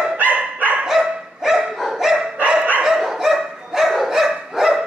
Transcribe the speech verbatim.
(no speech)